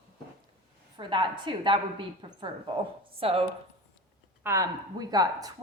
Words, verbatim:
for that too. That would be preferable. So um, we got